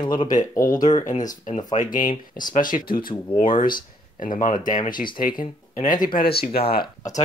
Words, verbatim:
a little bit older in this in the fight game, especially due to wars and the amount of damage he's taken. In Anthony Pettis, you got a